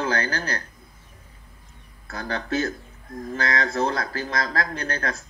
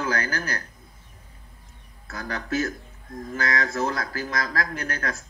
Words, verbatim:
lấy nữa nè còn là bị na dấu lạc primal đắc bên đây là